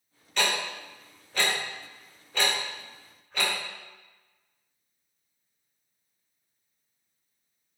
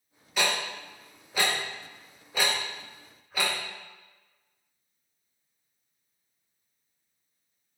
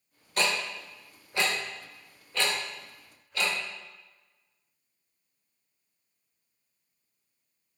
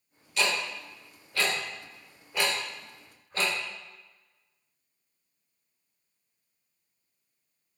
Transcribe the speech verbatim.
(no speech)